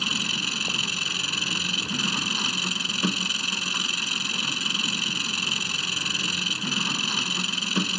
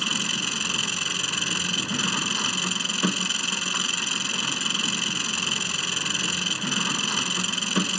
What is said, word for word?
(no speech)